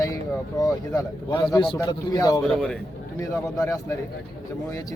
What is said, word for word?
काही हे झालं तुम्ही जबाबदारी असणार आहे, तुम्ही जबाबदारी असणार आहे, त्यामुळे याची